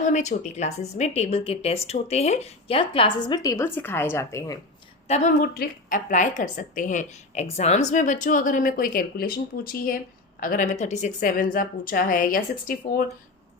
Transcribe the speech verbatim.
हमें छोटी क्लासेस में टेबल के टेस्ट होते हैं या क्लासेस में टेबल सिखाए जाते हैं, तब हम वो ट्रिक अप्लाई कर सकते हैं। एग्ज़ाम्स में बच्चों अगर हमें कोई कैलकुलेशन पूछी है, अगर हमें थर्टी सिक्स सेवन ज़ा पूछा है या सिक्सटी फोर